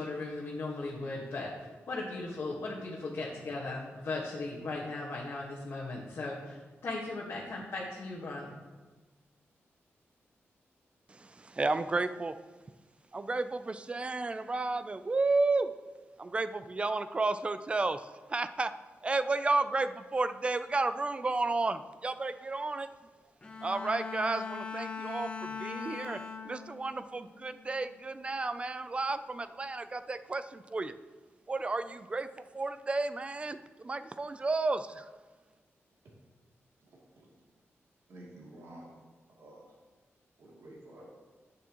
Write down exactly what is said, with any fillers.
a room than we normally would, but what a beautiful, what a beautiful get together virtually right now, right now at this moment. So thank you, Rebecca. Back to you, Ron. Hey, I'm grateful. I'm grateful for Sharon and Robin. Woo! I'm grateful for y'all on the Cross Hotels. Hey, what y'all grateful for today? We got a room going on. Y'all better get on it. All right, guys. I want to thank you all for being here. Mister Wonderful, good day, good now, man. Live from Atlanta. Got that question for you. What are you grateful for today, man? The microphone's yours. Thank you, Ron. Uh, what a great